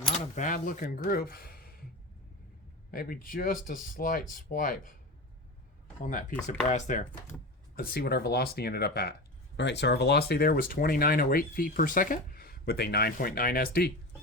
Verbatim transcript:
Not a bad looking group. Maybe just a slight swipe on that piece of brass there. Let's see what our velocity ended up at. All right, so our velocity there was twenty-nine oh eight feet per second with a nine point nine S D.